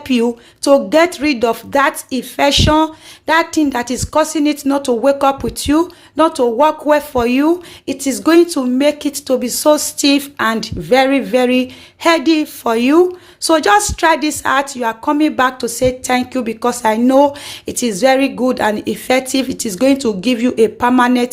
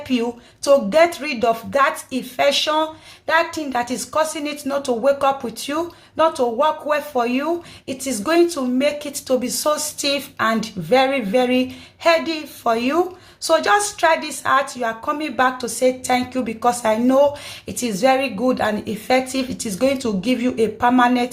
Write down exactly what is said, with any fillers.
you to get rid of that infection, that thing that is causing it not to wake up with you, not to work well for you. It is going to make it to be so stiff and very, very heady for you. So just try this out. You are coming back to say thank you, because I know it is very good and effective. It is going to give you a permanent